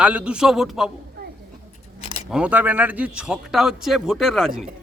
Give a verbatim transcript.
তাহলে দুশো ভোট পাবো। মমতা ব্যানার্জির ছকটা হচ্ছে ভোটের রাজনীতি।